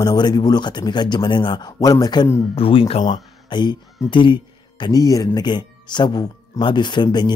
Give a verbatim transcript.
mana wara bibulo katami ka jamanenga wala makan duwin kanwa ay ntiri kani yer nege sabu ma be fembe